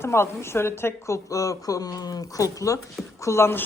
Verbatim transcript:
aldım. Şöyle tek kulp, kulplu kullanış